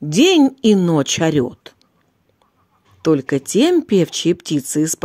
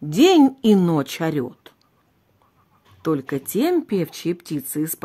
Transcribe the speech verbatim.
день и ночь орет. Только тем певчие птицы из